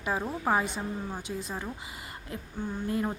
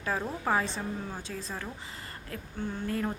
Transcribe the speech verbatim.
పెట్టారు, పాయసం చేశారు. నేను